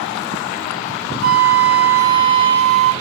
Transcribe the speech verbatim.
(no speech)